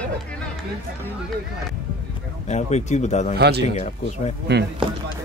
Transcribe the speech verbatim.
मैं आपको एक चीज़ बताता हूँ, हाँ जी, आपको उसमें